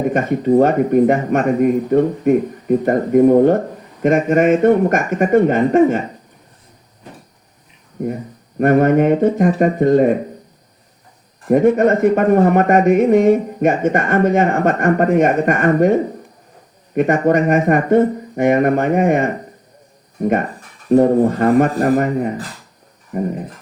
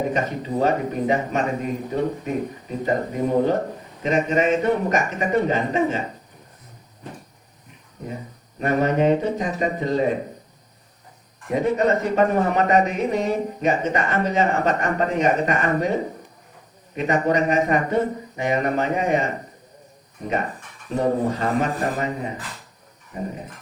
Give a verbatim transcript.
dikasih dua, dipindah makin di hidung, di, di, di mulut, kira-kira itu muka kita tuh ganteng nggak? Ya, namanya itu cacat jelek. Jadi kalau sifat Muhammad tadi ini nggak kita ambil yang empat-empat ini nggak kita ambil, kita kurang satu, nah yang namanya ya nggak Nur Muhammad namanya. Kan ya.